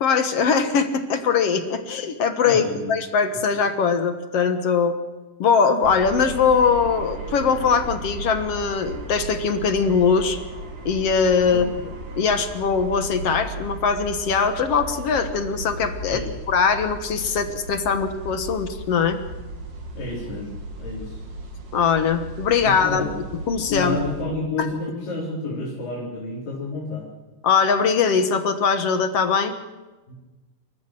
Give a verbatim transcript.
Pois, é por aí, é por aí que também espero que seja a coisa, portanto, vou, olha, mas vou, foi bom falar contigo, já me deste aqui um bocadinho de luz e, eh, e acho que vou, vou aceitar numa fase inicial, depois logo se vê, tendo noção que é, é temporário, não preciso se estressar muito com o assunto, não é? É isso mesmo, é isso. Olha, obrigada, como sempre. Nada, qualquer coisa, quando precisares outra vez falar um bocadinho, estás à vontade. Olha, obrigadíssima pela tua ajuda, está bem?